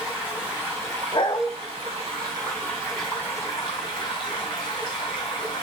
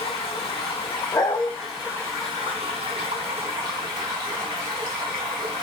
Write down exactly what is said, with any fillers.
(no speech)